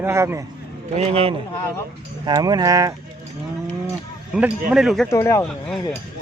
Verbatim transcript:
นะครับนี่ตัวยังไงนี่หาหมื่นหามันได้ลูกจักตัวแล้วนี่